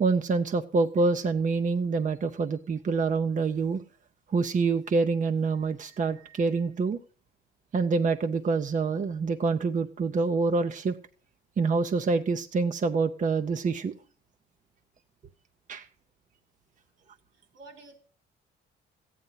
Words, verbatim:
own sense of purpose and meaning the matter for the people around uh, you who see you caring and uh, might start caring too, and they matter because uh, they contribute to the overall shift in how society thinks about uh, this issue. What do you